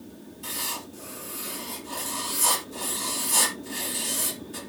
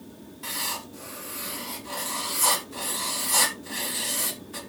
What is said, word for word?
(no speech)